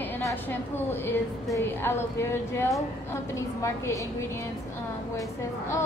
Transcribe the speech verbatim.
And our shampoo is the aloe vera gel. Companies market ingredients um, where it says, oh,